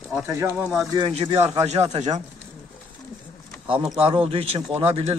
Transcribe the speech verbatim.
Atacağım ama bir önce bir arkacı atacağım. Hamlıkları olduğu için konabilir.